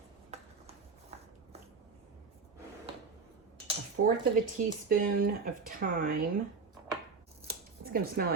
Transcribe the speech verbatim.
a fourth of a teaspoon of thyme. It's going to smell like